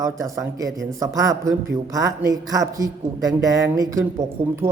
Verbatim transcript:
เราจะสังเกตเห็นสภาพพื้นผิวพระนี่คราบขี้กุแดงๆนี่ขึ้นปกคลุมทั่ว